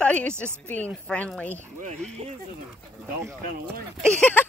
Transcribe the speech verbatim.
thought he was just being friendly. Well, he is in a dog kind of way. Yeah.